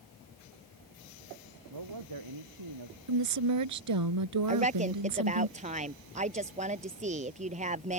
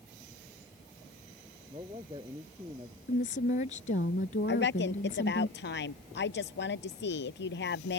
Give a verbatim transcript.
What was there any scene of it? From the submerged dome, a door I reckon it's about time. I just wanted to see if you'd have